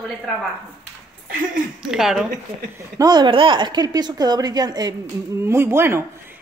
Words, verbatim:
doble trabajo. Claro. No, de verdad, es que el piso quedó brillante, eh, muy bueno.